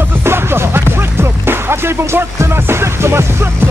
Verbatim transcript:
was a sucker. I tricked them. I gave them work, then I sticked them. I stripped them.